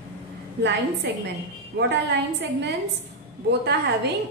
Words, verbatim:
Line segment. What are line segments? Both are having